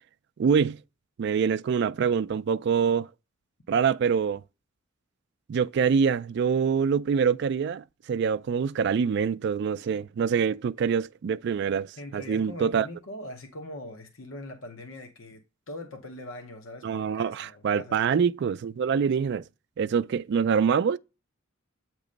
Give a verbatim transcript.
Uy, me vienes con una pregunta un poco rara, pero ¿yo qué haría? Yo lo primero que haría sería como buscar alimentos, no sé, no sé, tú qué harías de primeras, así ¿Entrarías un como en total. pánico, así como estilo en la pandemia de que todo el papel de baño, ¿sabes? Por mi No, casa o ¿cuál cosas así? pánico? Son solo alienígenas. Eso que nos armamos